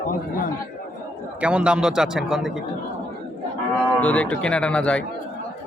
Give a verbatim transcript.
কেমন দাম দর চাচ্ছেন কোন দিকে একটু যদি একটু কেনা টানা যায়?